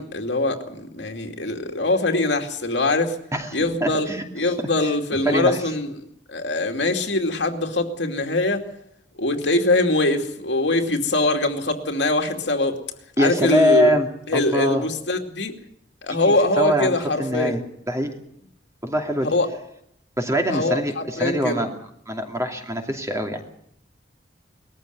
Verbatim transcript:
اللي هو يعني ال- هو فريق نحس اللي هو عارف يفضل يفضل في فريق نحس. الماراثون آه، ماشي لحد خط النهاية، وتلاقيه فاهم وقف وقف يتصور جنب خط النهاية واحد سبعة. يا عارف ال... سلام ال... الله. البوستات دي، هو هو يتصور عند كده خط حرفيا. النهاية ده حقيقي. والله حلو ده. هو بس بعيدا عن السنة هو دي، السنة حرفيا دي هو كده. ما ما ما راحش، ما نافسش قوي يعني.